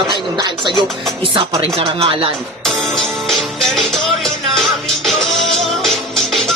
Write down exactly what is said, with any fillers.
Ngayon dahil sa'yo, isa pa rin karangalan.